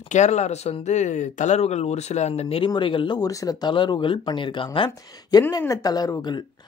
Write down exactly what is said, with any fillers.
கேரள அரசு வந்து தளர்வுகள் ஒரு சில அந்த நெறிமுறைகளில் ஒரு சில தளர்வுகள் பண்ணியிருக்காங்க. என்னென்ன தளர்வுகள்